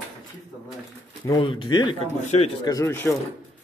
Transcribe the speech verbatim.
Чисто, знаешь. Ну, две или как бы все, я тебе скажу еще.